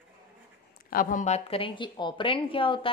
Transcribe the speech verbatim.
अब हम बात करें कि ऑपरेंड क्या होता है।